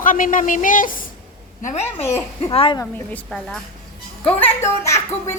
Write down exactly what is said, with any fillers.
Kami mamimiss. Namimiss? Ay, mamimiss pala. Kung nandun ako,